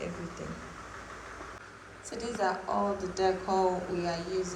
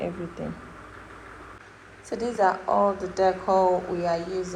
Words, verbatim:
everything. So these are all the decor we are using.